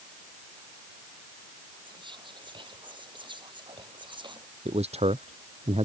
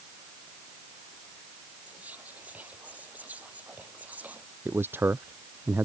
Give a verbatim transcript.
It was turfed and had